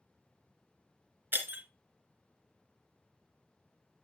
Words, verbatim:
(no speech)